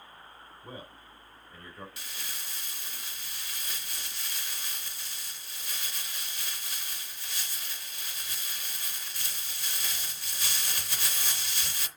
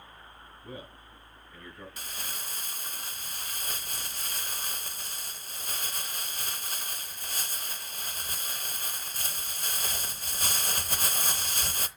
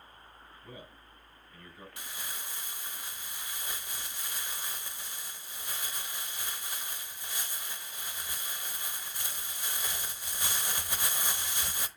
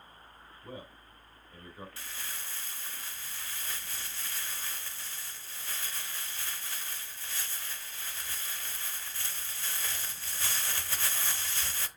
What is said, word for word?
Well, and here comes...